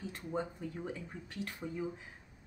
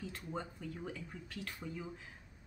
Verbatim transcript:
to work for you and repeat for you